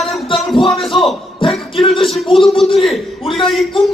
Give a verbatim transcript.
한국당을 포함해서 태극기를 드신 모든 분들이 우리가 이 꿈